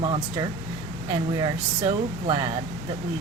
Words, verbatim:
monster, and we are so glad that we